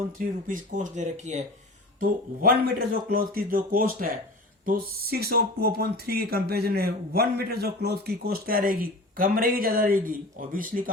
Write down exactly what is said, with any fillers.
three rupees cost दे रखी है, तो वन मीटर जो क्लॉथ की जो कॉस्ट है तो six of to upon three के कंपेरिजन में वन मीटर जो क्लॉथ की कॉस्ट क्या रहेगी, कम रहेगी ज्यादा रहेगी, ऑब्वियसली